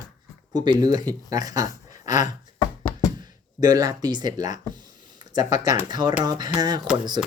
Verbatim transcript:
พูดไปเรื่อยนะคะอ่ะเดินลาตีเสร็จละจะประกาศเข้ารอบห้าคนสุด